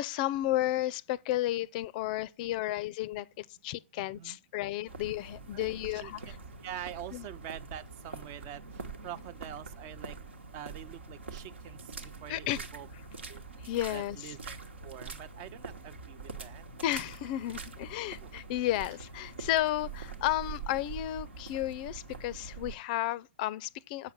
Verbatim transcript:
Some were speculating or theorizing that it's chickens, Mm. right? Do you ha- do Uh, you ha- chickens. Yeah, I also read that somewhere that crocodiles are like uh, they look like chickens before they evolve into that Yes. lizard form. But I do not agree with that. Yes. So, um, are you curious? Because we have, um, speaking of